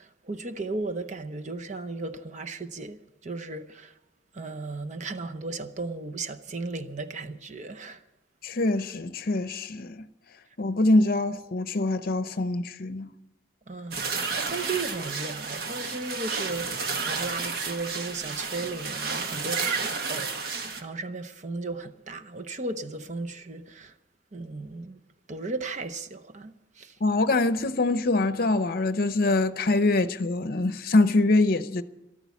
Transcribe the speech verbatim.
湖区给我的感觉就是像一个童话世界，就是呃能看到很多小动物、小精灵的感觉。确实确实，我不仅知道湖区，我还知道风区呢。嗯，风区也很厉害，风区就是爬上去就是小丘陵，然后很多石头，然后上面风就很大。我去过几次风区，嗯，不是太喜欢。哇，我感觉去风区玩最好玩的就是开越野车，嗯上去越野是